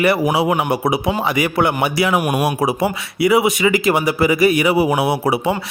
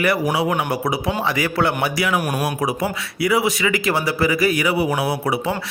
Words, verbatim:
உணவும் நம்ம கொடுப்போம். அதே போல் மத்தியான உணவும் கொடுப்போம். இரவு ஷிரடிக்கு வந்த பிறகு இரவு உணவும் கொடுப்போம்.